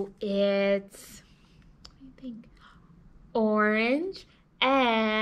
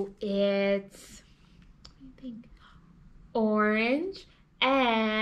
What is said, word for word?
It's, what do you think? Orange and